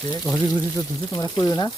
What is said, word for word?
ঘুরি ঘুরি তো ধুছি তোমরা কইও না